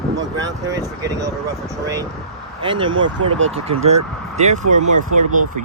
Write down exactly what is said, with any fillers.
more ground clearance for getting over rougher terrain, and they're more affordable to convert, therefore more affordable for